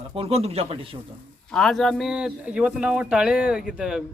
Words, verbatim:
कोण कोण तुमच्या पाठीशी होतं? आज आम्ही यवतनाव टाळे